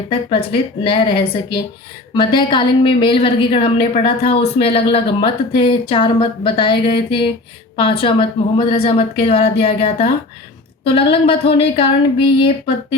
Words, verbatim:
तक प्रचलित न रह सके। मध्यकालीन में मेल वर्गीकरण हमने पढ़ा था, उसमें अलग अलग मत थे, चार मत बताए गए थे। पांचवा मत मोहम्मद रजा मत के द्वारा दिया गया था। तो अलग अलग मत होने के कारण भी ये पत्ते